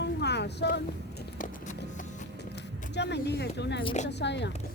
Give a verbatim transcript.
Hòa Sơn. Chắc mình đi cái chỗ này cũng xa xay à?